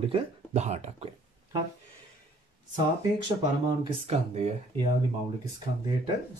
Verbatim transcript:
දහඅටක් වෙනවා. හරි. සාපේක්ෂ පරමාණුක ස්කන්ධය එයාගේ මෞලික ස්කන්ධයට